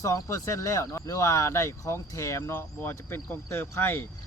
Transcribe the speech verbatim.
สองเปอร์เซ็นต์ แล้วเนาะหรือว่าได้ของแถมเนาะบ่ว่าจะเป็นกองเตอร์ไพ่